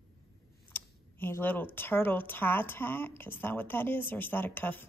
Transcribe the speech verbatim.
a little turtle tie tack. Is that what that is, or is that a cuff